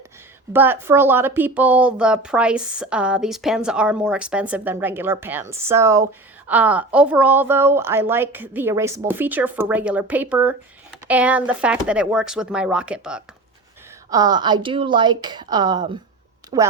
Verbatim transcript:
But for a lot of people, the price, uh, these pens are more expensive than regular pens. So uh, overall, though, I like the erasable feature for regular paper and the fact that it works with my Rocketbook. Uh, I do like, um, well,